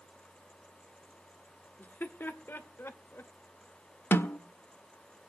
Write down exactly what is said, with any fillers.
(no speech)